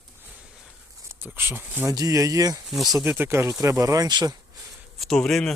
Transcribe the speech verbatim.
Так що надія є, але садити, кажу, треба раніше, в то время.